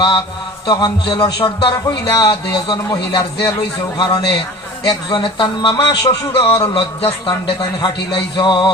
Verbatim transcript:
তখন জেলর সর্দার কইলা দুইজন মহিলার জেল হইছে কারণে একজনে তান মামা শ্বশুরর লজ্জাস্থান ডেতান হাঁটি লাইছ।